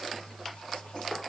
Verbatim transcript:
(no speech)